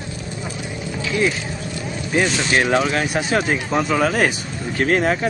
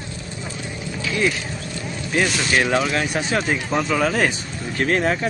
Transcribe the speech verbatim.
Y pienso que la organización tiene que controlar eso. El que viene acá